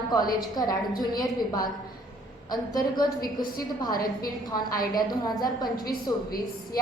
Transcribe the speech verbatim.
college Karad junior विभाग अंतर्गत विकसित भारत बिल्डथॉन आयडिया दोन हजार पंचवीस सव्वीस